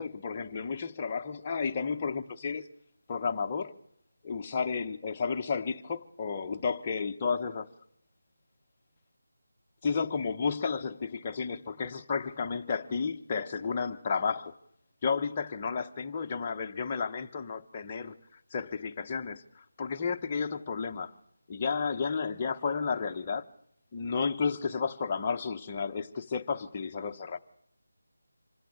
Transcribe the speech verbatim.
que, por ejemplo, en muchos trabajos, ah, y también, por ejemplo, si eres programador, usar el, el saber usar GitHub o Docker y todas esas. Sí, son como busca las certificaciones, porque eso es prácticamente a ti te aseguran trabajo. Yo ahorita que no las tengo, yo me, a ver, yo me lamento no tener certificaciones, porque fíjate que hay otro problema, y ya, ya, en la- ya fuera en la realidad, no incluso es que sepas programar o solucionar, es que sepas utilizar las herramientas.